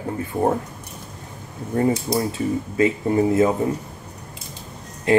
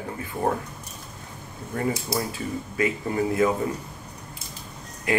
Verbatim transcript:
And before, we're just going to bake them in the oven.